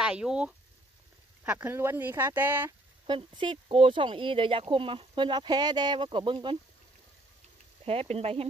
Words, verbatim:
ตายอยู่ผักขึ้นล้วนดีค่ะแต่เพิ่นซีดโกช่องอีเดี๋ยวยาคุมเอาเพิ่นว่าแพ้แด้ว่าก็เบิ่งก่อนแพ้เป็นใบแ